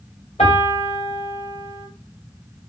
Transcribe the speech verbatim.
(no speech)